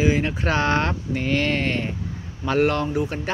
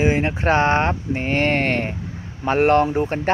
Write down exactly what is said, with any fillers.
เลยนะครับนี่มาลองดูกันได้